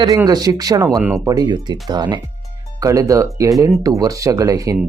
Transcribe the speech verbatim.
Engineering ಶಿಕ್ಷಣವನ್ನು ಪಡೆಯುತ್ತಿದ್ದಾನೆ. ಕಳೆದ ಏಳೆಂಟು ವರ್ಷಗಳ ಹಿಂದೆ